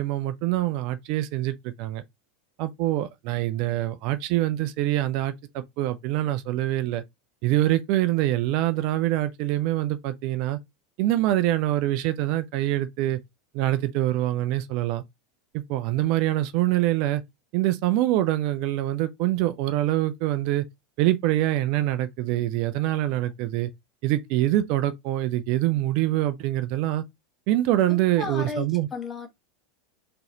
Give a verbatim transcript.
மூலியமா மட்டும் தான் அவங்க ஆட்சியே செஞ்சுட்டு இருக்காங்க. அப்போ நான் இந்த ஆட்சி வந்து சரி, அந்த ஆட்சி தப்பு அப்படிலாம் நான் சொல்லவே இல்ல. இதுவரைக்கும் இருந்த எல்லா திராவிட ஆட்சியிலயுமே வந்து பார்த்தீங்கன்னா, இந்த மாதிரியான ஒரு விஷயத்த தான் கையெடுத்து நடத்திட்டு வருவாங்கன்னே சொல்லலாம். இப்போ அந்த மாரியான சூழ்நிலையில, இந்த சமூக ஊடகங்கள்ல வந்து கொஞ்சம் ஓரளவுக்கு வந்து வெளிப்படையா என்ன நடக்குது? இது எதனால நடக்குது? இதுக்கு எது தொடக்கம்? இதுக்கு எது முடிவு? அப்படிங்கிறதெல்லாம் பின்தொடர்ந்து ரொம்ப ஒரு ஆராய்ச்சி சமூக பண்ணலாம்.